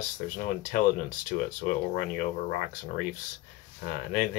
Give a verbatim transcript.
There's no intelligence to it, so it will run you over rocks and reefs. Uh, and anything